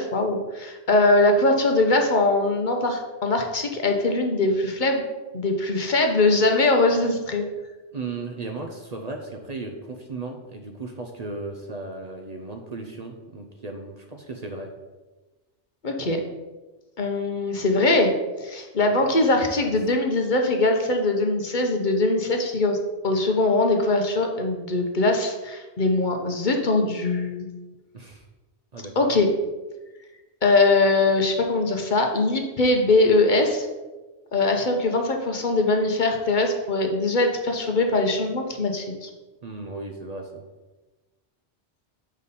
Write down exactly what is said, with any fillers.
Waouh! Heu, la couverture de glace en Antar en Arctique a été l'une des plus flaibles des plus faibles jamais enregistrées. Mmh, il y a moyen que ce soit vrai parce qu'après il y a eu le confinement et du coup je pense que ça il y a eu moins de pollution, donc il y a je pense que c'est vrai. OK. Hem, c'est vrai! La banquise arctique de deux mille dix-neuf égale celle de deux mille seize et de deux mille sept figure au second rang des couvertures de glace les moins étendues. Ah d'accord. OK. Heu, je sais pas comment dire ça. L'I P B E S, heu, affirme que vingt-cinq pour cent des mammifères terrestres pourraient déjà être perturbés par les changements climatiques. Mmh, oui, c'est vrai ça.